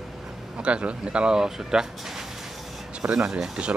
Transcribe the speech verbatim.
Oke, Bro, ini kalau sudah seperti ini Mas ya,